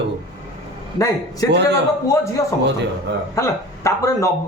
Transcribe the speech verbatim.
ନାଇଁ ସେଥିରେ ପୁଅ ଝିଅ ସମସ୍ତ ହେଲା ତାପରେ